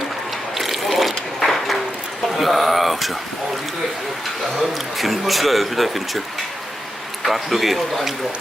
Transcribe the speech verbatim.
야, 역시 김치가 여기다 김치. 깍두기.